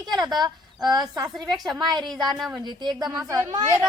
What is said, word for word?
केलं तर सासरीपेक्षा माहेरी जाणं म्हणजे ते एकदम असं